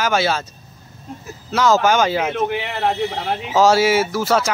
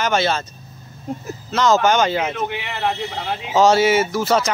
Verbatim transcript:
भाई आज ना हो पाया भाई आज। और ये दूसरा